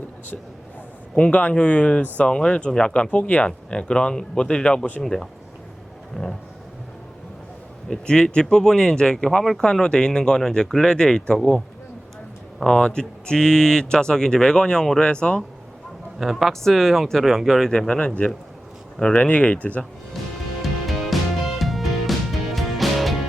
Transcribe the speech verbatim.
공간 효율성을 좀 약간 포기한 예, 그런 모델이라고 보시면 돼요. 예. 뒤, 뒷부분이 이제 이렇게 화물칸으로 되어 있는 거는 이제 글래디에이터고, 어, 뒤, 뒷좌석이 이제 외건형으로 해서 예, 박스 형태로 연결이 되면은 이제 레니게이트죠.